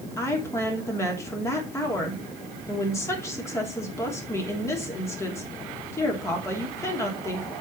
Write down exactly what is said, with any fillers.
I planned the match from that hour, and when such success has blessed me in this instance, dear Papa, you cannot think